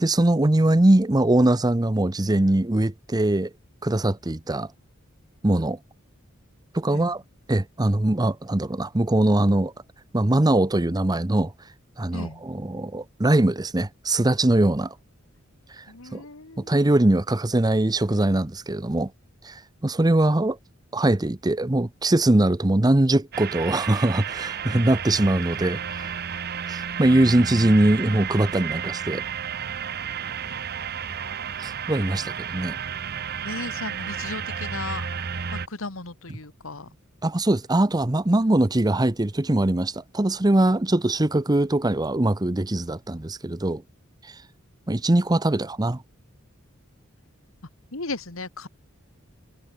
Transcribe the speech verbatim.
で、そのお庭に、まあ、オーナーさんがもう事前に植えてくださっていたものとかは、え、あの、まあ、なんだろうな、向こうのあの、まあ、マナオという名前の、あええ。の、ライムですね。すだちのような、うーそう、もうん。タイ料理には欠かせない食材なんですけれども、まあそれは生えていて、もう季節になるともう何十個となってしまうので、まあ、友人知人にもう配ったりなんかしてはいましたけどね。ええ、じゃあもう日常的な、まあ、果物というか。あ、まあ、そうです。あ、あとはマ、マンゴーの木が生えている時もありました。ただそれはちょっと収穫とかはうまくできずだったんですけれど、まあ、いち、にこは食べたかな。あ、いいですね。